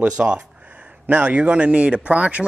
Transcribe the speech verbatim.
this off. Now you're going to need approximately